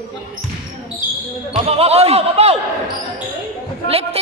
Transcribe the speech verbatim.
Babaw, babaw, babaw! Left